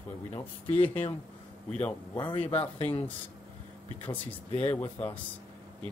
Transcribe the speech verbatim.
where we don't fear him, we don't worry about things, because he's there with us